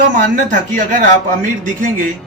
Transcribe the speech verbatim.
का मानना था कि अगर आप अमीर दिखेंगे